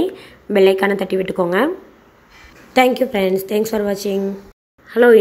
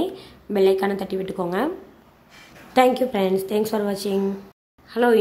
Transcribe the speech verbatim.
Bell ஐகானை தட்டி விட்டுக்கோங்க. Thank you friends. Thanks for watching. Hello.